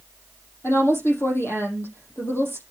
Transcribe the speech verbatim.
And almost before the end, the little